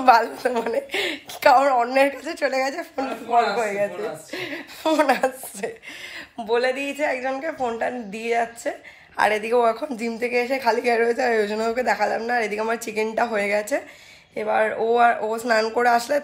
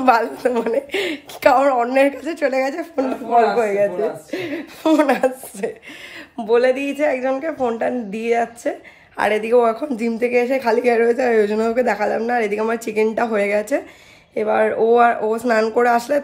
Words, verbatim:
বাজছে মানে কারোর অন্যের কাছে চলে গেছে, ফোন বন্ধ হয়ে গেছে, ফোন আসছে, বলে দিয়েছে একজনকে, ফোনটা দিয়ে যাচ্ছে। আর এদিকে ও এখন জিম থেকে এসে খালি গায়ে রয়েছে, ওই জন্য ওকে দেখালাম না। আর এদিকে আমার চিকেনটা হয়ে গেছে, এবার ও আর ও স্নান করে আসলে